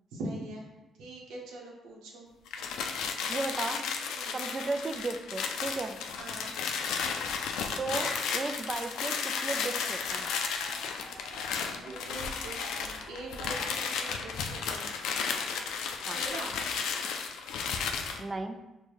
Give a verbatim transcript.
सही है, ठीक है, चलो पूछो। ये बता, कंप्यूटर की डिस्क है, ठीक है, तो एक बाइक के कितने डिस्क होते हैं? एक हाँ नहीं,